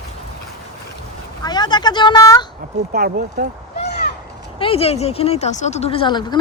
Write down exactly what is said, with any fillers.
আয়া দেখা যাও না আপু পারবো একটা এই যে এই যে এখানেই তো আছে অত দূরে যাওয়া লাগবে